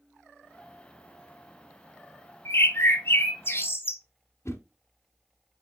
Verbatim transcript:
(no speech)